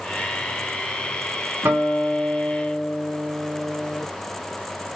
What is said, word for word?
(no speech)